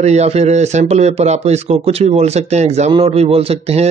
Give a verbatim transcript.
या फिर sample paper, आप इसको कुछ भी बोल सकते हैं, एग्जाम नोट भी बोल सकते हैं।